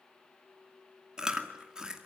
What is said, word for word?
(no speech)